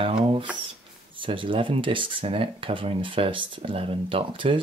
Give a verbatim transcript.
Elves. So there's eleven discs in it, covering the first eleven Doctors.